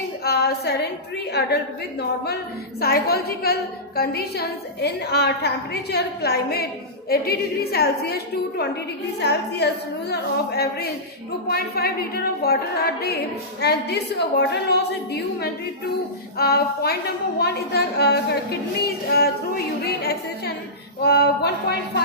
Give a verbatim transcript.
A sedentary adult with normal psychological conditions in a temperature climate eighty degrees Celsius to twenty degrees Celsius loses of average two point five liters of water a day, and this uh, water loss is due mainly to uh, point number one is the uh, kidneys uh, through urine excretion, uh, one point five